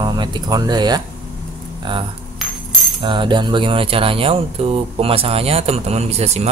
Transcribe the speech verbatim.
Matic Honda ya. Nah, nah, dan bagaimana caranya untuk pemasangannya teman-teman bisa simak.